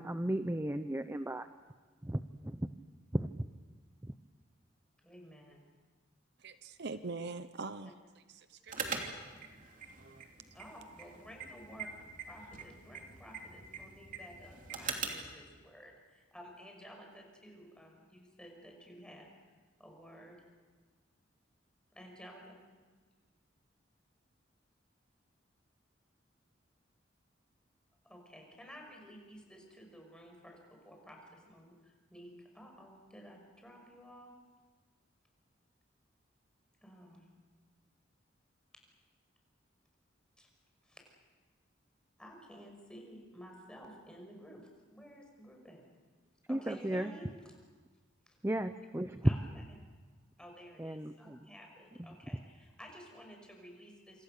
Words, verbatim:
Um, meet me in your inbox. Amen. Amen. Um, oh, well, bring the word, prophetess, bring prophetess Monique back up so I can get this word. Um, Angelica, too, um, you said that you had a word. Angelica? Okay, can I release this to the room first before prophetess Monique? Uh-oh, did I drop you all? Um, I can't see myself in the group. Where's the group at? He's okay, up here. Yes. We... Okay. Oh, there it is. Something happened. Okay. I just wanted to release this